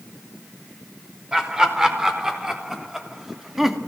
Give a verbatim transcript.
(no speech)